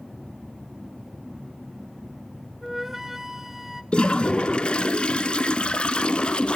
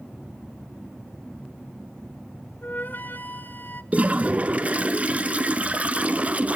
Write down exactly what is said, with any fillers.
(no speech)